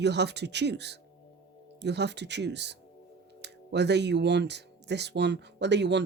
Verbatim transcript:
you have to choose. You'll have to choose whether you want this one, whether you want